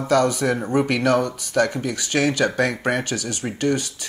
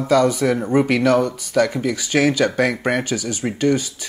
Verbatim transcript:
one thousand rupee notes that can be exchanged at bank branches is reduced